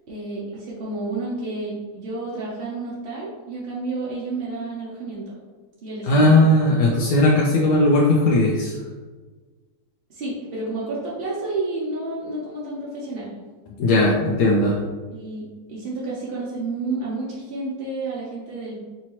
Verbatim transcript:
Eh, hice como uno en que yo trabajaba en un hostal y a cambio ellos me daban alojamiento y el desayuno. Ah, entonces era casi como el Working Holidays. Sí, pero como a corto plazo y no, no como tan profesional. Ya, entiendo. Y, y siento que así conoces mu- a mucha gente, a la gente del